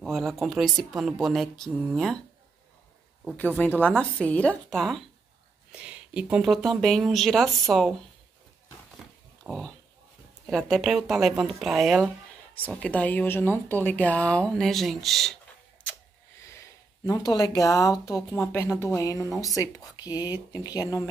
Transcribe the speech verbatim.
Ó, ela comprou esse pano bonequinha, o que eu vendo lá na feira, tá? E comprou também um girassol. Ó, era até pra eu estar levando pra ela, só que daí hoje eu não tô legal, né, gente? Não tô legal, tô com uma perna doendo, não sei porquê, tenho que ir no